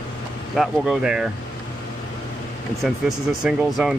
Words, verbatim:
That will go there. And since this is a single zone